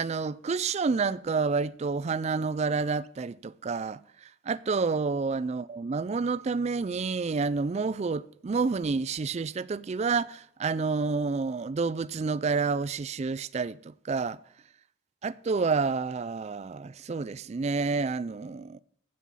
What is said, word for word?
あの、クッションなんかは割とお花の柄だったりとか、あと、あの、孫のために、あの、毛布を、毛布に刺繍したときは、あの、動物の柄を刺繍したりとか、あとは、そうですね、あの、